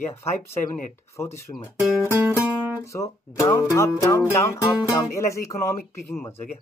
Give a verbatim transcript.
या five seven eight fourth स्ट्रिङमा so down up down down up down यसलाई चाहिँ economic picking भन्छ क्या